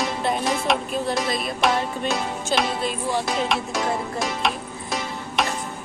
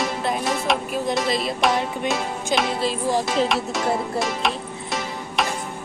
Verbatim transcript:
Dinosaur के उधर गई है पार्क में, चली गई वो आंखें जिद कर करके।